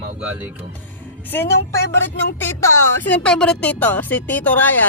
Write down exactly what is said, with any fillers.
Maugali ko. Sinong favorite nyong tito? Sinong favorite tito? Si Tito Ryan.